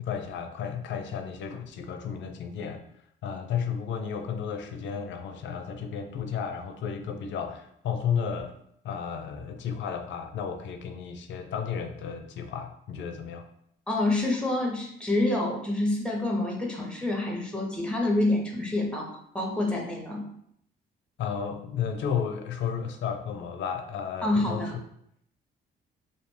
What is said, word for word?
转一下，看看一下那些几个著名的景点。呃，但是如果你有更多的时间，然后想要在这边度假，然后做一个比较放松的呃计划的话，那我可以给你一些当地人的计划，你觉得怎么样？哦，是说只只有就是斯德哥尔摩一个城市，还是说其他的瑞典城市也包包括在内呢？呃，那就说斯德哥尔摩吧，呃，嗯，好的。